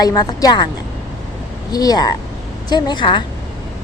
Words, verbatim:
มาสักอย่างอ่ะเฮียใช่ไหมคะ